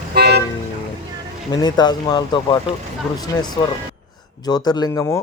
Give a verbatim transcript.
mini తాజ్మహల్తో పాటు కృష్ణేశ్వర్ జ్యోతిర్లింగము